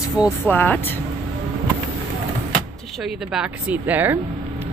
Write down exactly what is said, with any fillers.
Fold flat to show you the back seat there.